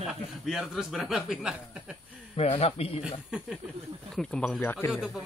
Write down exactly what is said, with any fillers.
Biar terus beranak pinak. Beranak pinak. Kembang biakin. Ya.